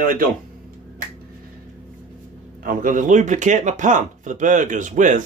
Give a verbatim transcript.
Nearly done. I'm going to lubricate my pan for the burgers with